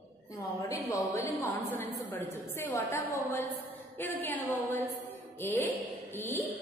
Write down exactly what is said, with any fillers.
Already vowel and consonants. Say what are vowels? Vowels A, E,